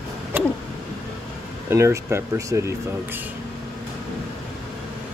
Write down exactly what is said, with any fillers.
And there's Pepper City, folks.